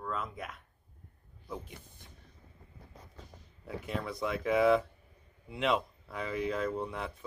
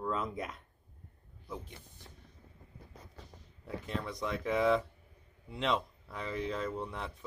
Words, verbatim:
Wrong guy. Focus. The camera's like, uh, no, I, I will not focus.